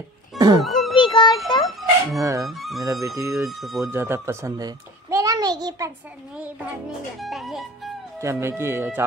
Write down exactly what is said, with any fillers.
भी कर तो? हाँ, मेरा बेटी भी बहुत ज्यादा पसंद है। मेरा मैगी पसंद है, भागने लगता है। क्या मैगी?